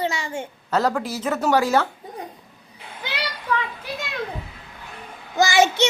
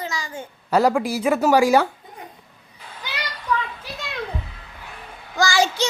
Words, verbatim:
അല്ല അപ്പൊ ടീച്ചറൊന്നും പറയില്ല?